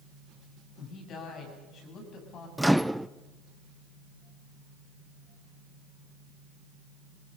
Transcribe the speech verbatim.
When he died, she looked upon him